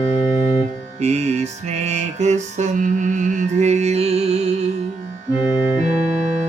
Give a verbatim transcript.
ഈ സ്നേഹസന്ധ്യയിൽ